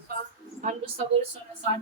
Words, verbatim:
Ang gusto ko rin sa